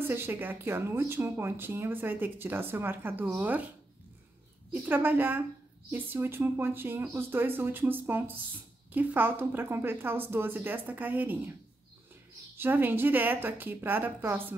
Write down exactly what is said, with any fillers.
Você chegar aqui, ó, no último pontinho, você vai ter que tirar o seu marcador e trabalhar esse último pontinho, os dois últimos pontos que faltam para completar os doze desta carreirinha. Já vem direto aqui para a próxima